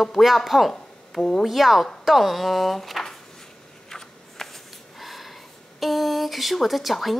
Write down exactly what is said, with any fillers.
都不要碰，不要动哦。诶，可是我的脚很